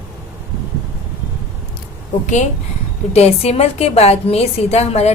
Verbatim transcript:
okay, तो decimal के बाद में सीधा हमारा